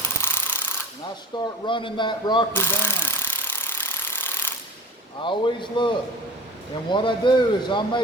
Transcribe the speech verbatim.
And I start running that rocker down, I always look. And what I do is I make